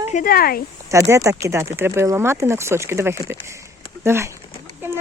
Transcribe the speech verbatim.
Кидай. Та де так кидати? Треба її ламати на кусочки. Давай, ходи. Давай.